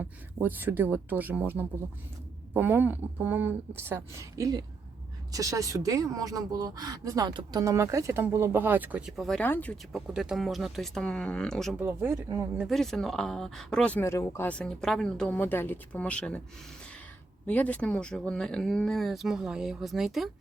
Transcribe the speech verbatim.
От сюди от теж можна було. По-моєму, по-моєму, все. Ілі, чи ще сюди можна було, не знаю, тобто на макеті там було багатько типу, варіантів, типу, куди там можна, тобто там вже було вир... ну, не вирізано, а розміри указані, правильно, до моделі, типу, машини. Ну, я десь не можу його, не, не змогла я його знайти.